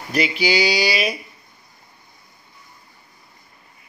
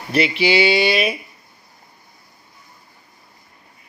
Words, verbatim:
J K